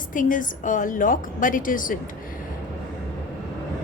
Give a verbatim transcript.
thing is uh, lock, but it isn't.